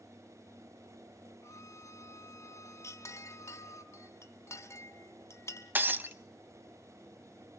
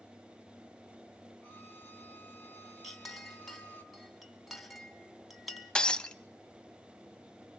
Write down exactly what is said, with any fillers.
(no speech)